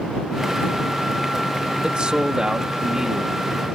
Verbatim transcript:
It sold out immediately.